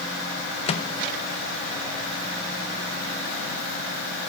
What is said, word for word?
(no speech)